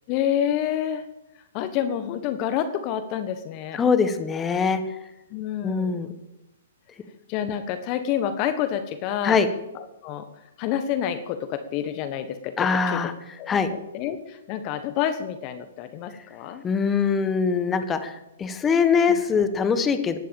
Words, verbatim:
へえ。あ、じゃあもうほんとにガラッと変わったんですね。そうですね。ううん。ん。でじゃあなんか最近若い子たちが、はい。あの、話せない子とかっているじゃないですか、ちょっと中学ああ、はい。で、なんかアドバイスみたいのってありますか？うーん、なんか、うん。エスエヌエス楽しいけ